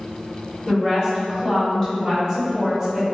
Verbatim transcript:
The rest clung to what supports that